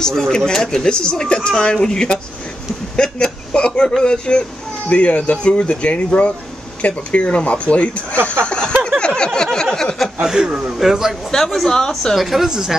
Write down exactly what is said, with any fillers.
This fucking happened. This is like that time when you guys remember that shit? The uh, the food that Janie brought kept appearing on my plate. I do remember. It was like, that was awesome. Like, how does this happen?